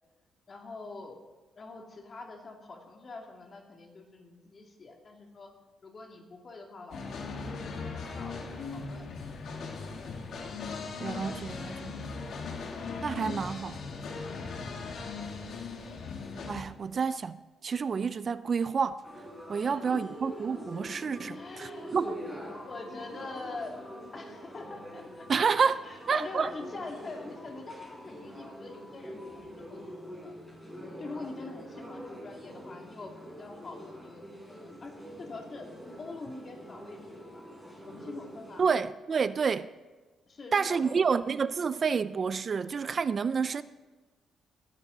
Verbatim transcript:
然后，然后其他的像跑程序啊什么，那肯定就是你自己写。但是说，如果你不会的话，老师可能会跟你指导讨论。了解了解，那还蛮好。哎，我在想，其实我一直在规划，我要不要以后读博士什么我觉得，反正我之前看有一些那个就是有一我觉得有些人可能是这么读的，就如果你真的很喜欢这个专业的话，你有比较好的那个可能，而最主要是欧陆那边岗位低嘛，我们系统分嘛，对对对，是是但是也有那个自费博士，就是看你能不能申